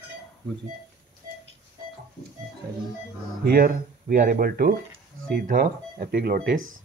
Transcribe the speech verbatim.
Here we are able to see the epiglottis.